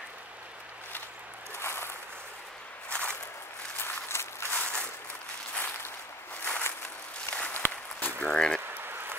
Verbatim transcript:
Granite.